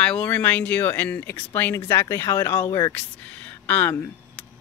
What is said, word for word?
I will remind you and explain exactly how it all works. Um,